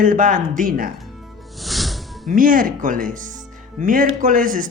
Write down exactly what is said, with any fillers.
Selva andina. Miércoles. Miércoles